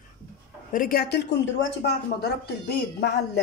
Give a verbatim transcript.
رجعت لكم دلوقتي بعد ما ضربت البيض مع